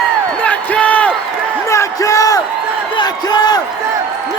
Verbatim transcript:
Knockout! Knockout! Knockout!